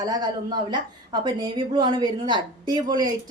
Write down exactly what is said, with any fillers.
കാലാകാലം ഒന്നും ആവില്ല. അപ്പൊ നേവി ബ്ലൂ ആണ് വരുന്നത്. അടിപൊളിയായിട്ട്